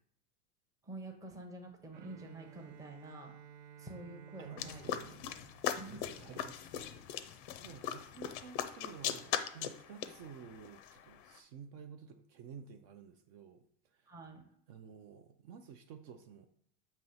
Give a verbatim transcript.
翻訳家さんじゃなくてもいいんじゃないかみたいな、そういう声はないです心配事とか懸念点があるんですけど、はい、あのまず一つはその